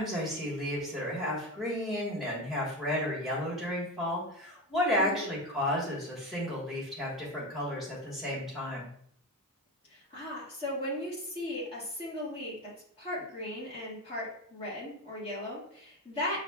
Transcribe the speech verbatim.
Sometimes I see leaves that are half green and half red or yellow during fall. What actually causes a single leaf to have different colors at the same time? Ah, so when you see a single leaf that's part green and part red or yellow, that